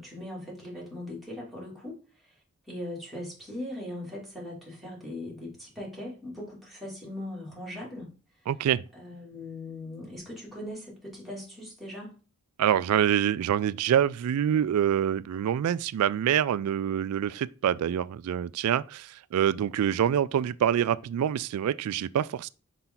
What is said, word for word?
Tu mets en fait les vêtements d'été là pour le coup et euh, tu aspires et en fait ça va te faire des, des petits paquets beaucoup plus facilement euh, rangeables. OK. Euh, Est-ce que tu connais cette petite astuce déjà? Alors j'en ai j'en ai déjà vu, heu, je me demande même si ma mère ne ne le fait pas d'ailleurs, heu, tiens, heu, donc heu, j'en ai entendu parler rapidement, mais c'est vrai que j'ai pas forcément.